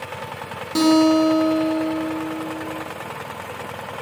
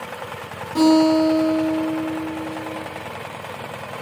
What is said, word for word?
(no speech)